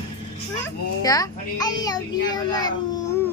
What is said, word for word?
क्या? I love you, mommy.